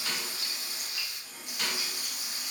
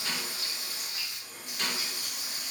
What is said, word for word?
(no speech)